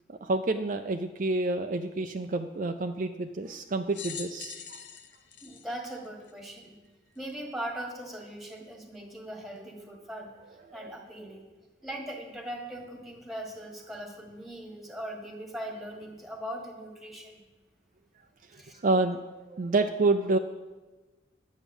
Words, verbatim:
How can uh, educa- uh, education com- uh, complete with this? Compete with this? That's a good question. Maybe part of the solution is making a healthy food fun and appealing, like the interactive cooking classes, colorful meals, or gamified learnings about the nutrition. Uh, that could uh,